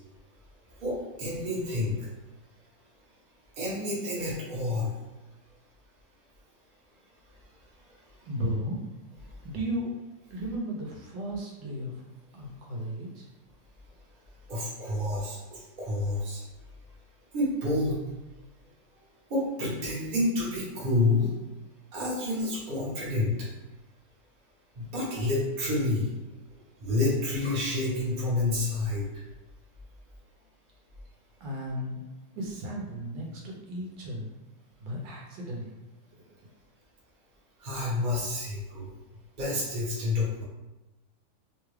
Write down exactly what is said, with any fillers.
for anything, anything at all. Bro, do you remember the first day of our college? Of course, of course. We both were pretending to be cool as well as confident, but literally, literally shaking from inside. And we sat next to each other by accident. I must say, bro, best extent of